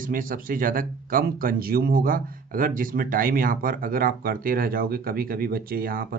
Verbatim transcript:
इसमें सबसे ज़्यादा कम कंज्यूम होगा। अगर जिसमें टाइम यहाँ पर अगर आप करते रह जाओगे, कभी कभी बच्चे यहाँ पर